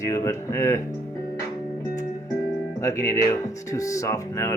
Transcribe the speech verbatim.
do, but eh, what can you do? It's too soft now.